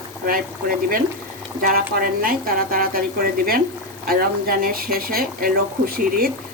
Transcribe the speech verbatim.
Subscribe করে দিবেন, যারা করেন নাই তারা তাড়াতাড়ি করে দিবেন। আর রমজানের শেষে এলো খুশির ঈদ।